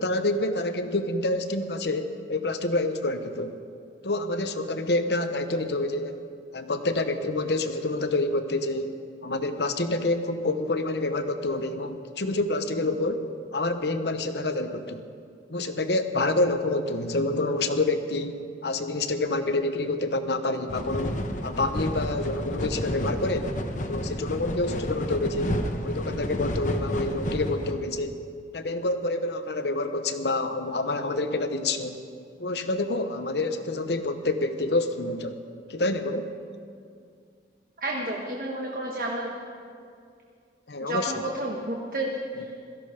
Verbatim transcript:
তারা দেখবে তারা কিন্তু ইন্টারেস্টিং কাছে এই প্লাস্টিকগুলো ইউজ করে কিন্তু। তো আমাদের সরকারকে একটা দায়িত্ব নিতে হবে যে প্রত্যেকটা ব্যক্তির মধ্যে সচেতনতা তৈরি করতে, যে আমাদের প্লাস্টিকটাকে খুব কম পরিমাণে ব্যবহার করতে হবে এবং কিছু কিছু প্লাস্টিকের উপর আবার ব্যান বা নিষেধাজ্ঞা জারি করতে হবে এবং সেটাকে ভালো করে লক্ষ্য করতে হবে। যেমন কোনো অসাধু ব্যক্তি আর সেই জিনিসটাকে মার্কেটে বিক্রি করতে না পারি বা কোনো পাবলিক বা জনগণকে সেটা ব্যবহার করে, এবং সেই জনগণকেও সচেতন হতে হবে যে ওই দোকানদারকে বলতে হবে বা ওই লোকটিকে বলতে হবে যে এটা ব্যান করার পরে কেন আপনারা ব্যবহার করছেন বা আমার আমাদেরকে এটা দিচ্ছে। এবং সেটা দেখো আমাদের সাথে সাথে প্রত্যেক ব্যক্তিকেও সচেতন হতে হবে, কি তাই না? একদম। ইভেন মনে করো যে আমরা যখন প্রথম ঘুরতে